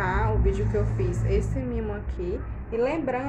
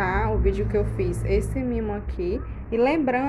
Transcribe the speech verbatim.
o vídeo que eu fiz esse mimo aqui. E lembrando